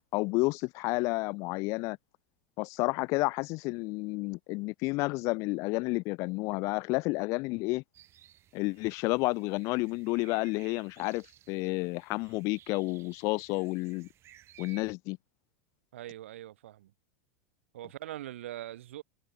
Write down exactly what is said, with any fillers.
او بيوصف حاله معينه. فالصراحه كده حاسس ان ان في مغزى من الاغاني اللي بيغنوها بقى، خلاف الاغاني اللي ايه اللي الشباب قعدوا بيغنوها اليومين دول بقى، اللي هي مش عارف آه، حمو بيكا وصاصه وال... والناس دي. ايوه ايوه فاهم. هو فعلا ال- الذوق